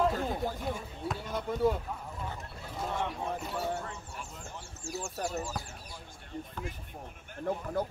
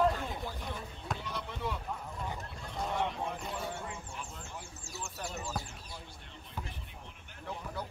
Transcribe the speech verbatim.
I know, I know.